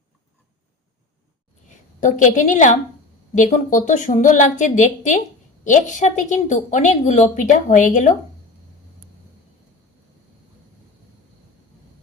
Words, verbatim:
তো কেটে নিলাম। দেখুন কত সুন্দর লাগছে দেখতে। একসাথে কিন্তু অনেকগুলো পিঠা হয়ে গেল।